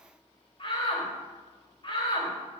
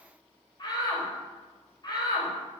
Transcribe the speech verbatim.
Ah! Ah!